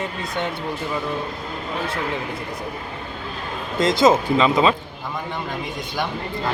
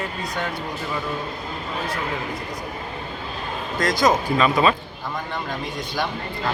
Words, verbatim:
Research বলতে পারো, ওই সব লেভেলে যেতে চাই। পেয়েছো? কি নাম তোমার? আমার নাম রামিজ ইসলাম।